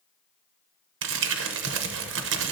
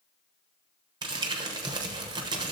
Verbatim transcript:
(no speech)